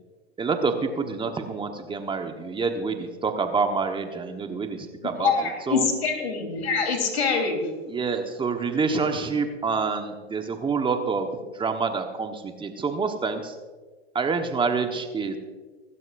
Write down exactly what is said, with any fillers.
A lot of people do not even want to get married. You hear the way they talk about marriage and you know the way they speak about it. It's So scary. Yeah, it's scary. yeah, so relationship and there's a whole lot of drama that comes with it. So most times arranged marriage is